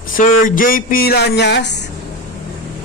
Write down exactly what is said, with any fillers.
Sir J P Lanyas.